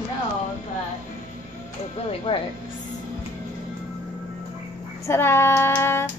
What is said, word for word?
know that it really works. Ta-da!